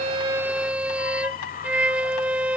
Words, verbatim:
(no speech)